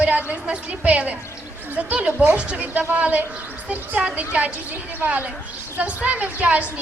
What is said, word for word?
Порядних з нас ліпили, за ту любов, що віддавали, серця дитячі зігрівали. За все ми вдячні.